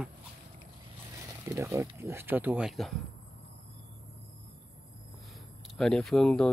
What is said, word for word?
thì đã có cho thu hoạch rồi. Ở địa phương tôi